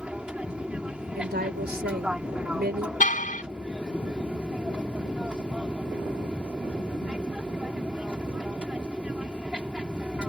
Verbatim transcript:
And I will say many